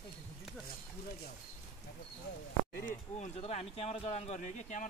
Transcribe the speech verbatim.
फेरि ऊ हुन्छ तपाईँ हामी क्यामेरा जडान गर्ने हो कि क्यामेरा